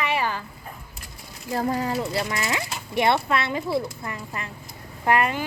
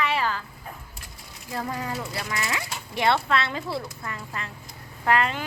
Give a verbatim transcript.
ไปเหรอเดี๋ยวมาลูกเดี๋ยวมาเดี๋ยวฟังไม่พูดลูกฟังฟังฟัง